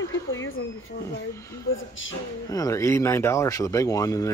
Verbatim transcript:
People use them before, but I wasn't sure. Yeah, they're eighty-nine dollars for the big one, and